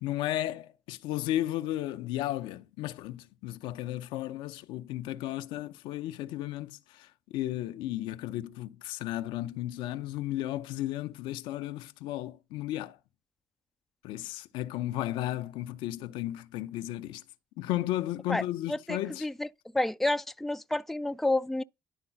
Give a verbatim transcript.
não é exclusivo de, de Áurea. Mas pronto, de qualquer das formas, o Pinto da Costa foi efetivamente, e, e acredito que que será durante muitos anos, o melhor presidente da história do futebol mundial. Por isso, é com vaidade, como portista, tenho que, tenho que dizer isto. Com, todo, com Epá, todos os vou ter que defeitos. dizer que, bem, eu acho que no Sporting nunca houve nenhum